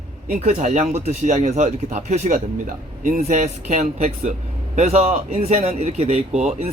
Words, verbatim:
잉크 잔량부터 시작해서 이렇게 다 표시가 됩니다. 인쇄, 스캔, 팩스. 그래서 인쇄는 이렇게 돼 있고,